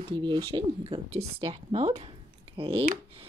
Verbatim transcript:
deviation, you go to stat mode. Okay,